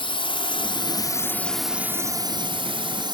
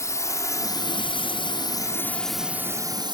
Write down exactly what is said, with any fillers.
(no speech)